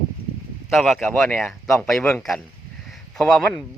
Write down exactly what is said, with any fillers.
แต่ว่ากับว่าเนี่ยต้องไปเบิ่งกันเพราะว่ามัน